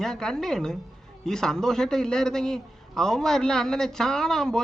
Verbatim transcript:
ഞാൻ കണ്ടേണ് ഈ സന്തോഷമായിട്ട് ഇല്ലായിരുന്നെങ്കിൽ അവന്മാരെല്ലാം അണ്ണനെ ചാണാൻ പോലെ